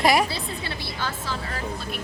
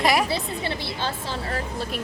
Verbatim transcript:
Okay. This is going to be us on Earth looking